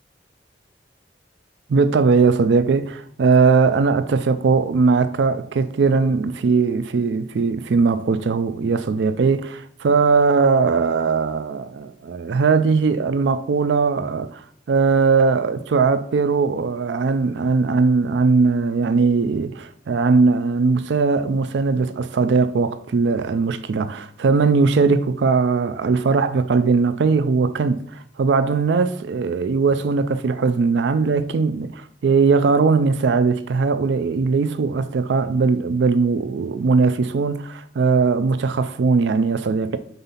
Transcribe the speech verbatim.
بالطبع يا صديقي. آه، أنا أتفق معك كثيرا في في في فيما قلته يا صديقي. فهذه المقولة آه، تعبر عن عن عن عن يعني عن عن مسا- مساندة الصديق وقت المشكلة. فمن يشاركك الفرح بقلب نقي هو كنز. فبعض الناس آه، يواسونك في الحزن، نعم، لكن يغارون من سعادتك. هؤلاء ليسوا أصدقاء، بل بل م- منافسون آه، متخفون يعني يا صديقي.